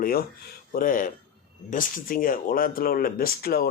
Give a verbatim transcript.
ஒரு பெஸ்ட் திங்கை உலகத்தில் உள்ள பெஸ்ட் லெவல்